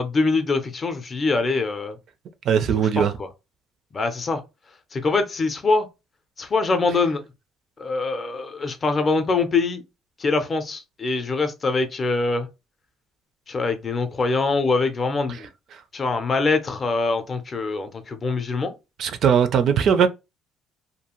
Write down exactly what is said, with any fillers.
deux minutes de réflexion, je me suis dit, allez, euh, Allez, c'est faut bon, que on je y tente, va. quoi. Bah, c'est ça. C'est qu'en fait, c'est soit, soit j'abandonne, euh, je- enfin, j'abandonne pas mon pays, qui est la France, et je reste avec, euh, tu vois, avec des non-croyants ou avec vraiment, du- tu vois, un mal-être, euh, en tant que, en tant que bon musulman. Parce que t'as t'as un mépris envers?